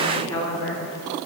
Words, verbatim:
However,